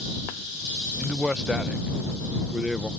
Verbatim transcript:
Il voit static. Vedevo.